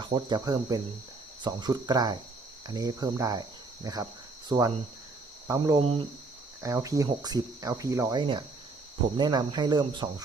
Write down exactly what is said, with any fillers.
อนาคตจะเพิ่มเป็นสองชุดก็ได้อันนี้เพิ่มได้นะครับส่วนปั๊มลม แอล พี หกสิบ แอล พี หนึ่งร้อยเนี่ยผมแนะนำให้เริ่มสอง